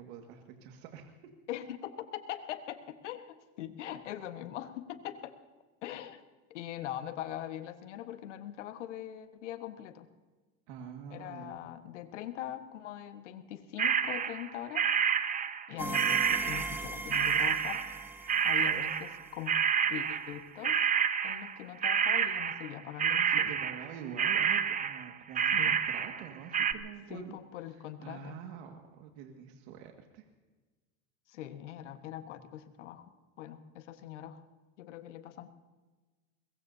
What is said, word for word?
podrás rechazar. Sí, eso mismo. Y no, me pagaba bien la señora porque no era un trabajo de día completo. Ah, ya. Era de treinta como de veinticinco o treinta horas. Y había veces que ni siquiera tenía que trabajar. Había meses completos en los que no trabajaba y ella me seguía pagando mi Y te sueldo. pagaba igual, ah, como, como un Sí, contrato, ¿no? Así como sí, por... po- por el contrato. Ah, oh, que tenés suerte. Sí, era, era acuático ese trabajo. Bueno, esa señora, yo creo que le pasan